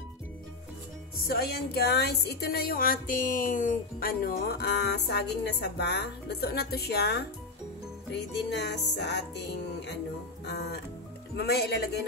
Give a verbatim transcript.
So, ayan guys, ito na yung ating ano, uh, saging na saba. Luto na to siya. Ready na sa ating ano, uh, mamaya ilalagay